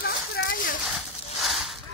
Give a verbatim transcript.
Na praia.